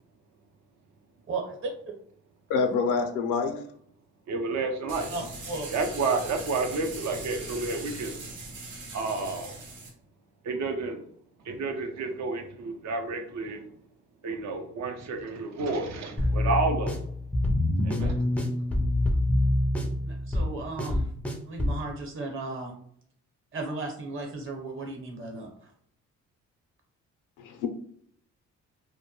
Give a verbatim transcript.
What? Everlasting life. Everlasting life. No, well, that's why. That's why it's listed like that, so that we can. Uh, it doesn't. It doesn't just go into directly, you know, one second report, but all of them. Amen. So, um, I think Mahar just said, uh, everlasting life is there. What do you mean by that?